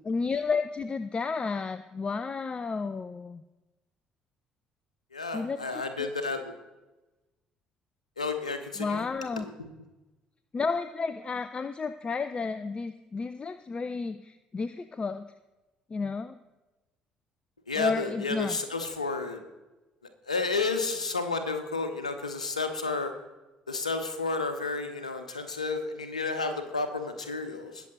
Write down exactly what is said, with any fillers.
And you like to do that. Wow. You Yeah, like to I, I did that. Oh, yeah, continue. wow. No, it's like uh, I'm surprised that this this looks very difficult, you know, Yeah, or the, it's yeah, the not. steps for it. It is somewhat difficult, you know, because the steps are the steps for it are very, you know, intensive, and you need to have the proper materials.